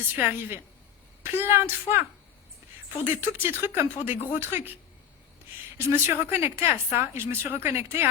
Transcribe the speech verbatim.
J'y suis arrivée plein de fois, pour des tout petits trucs comme pour des gros trucs. Je me suis reconnectée à ça et je me suis reconnectée à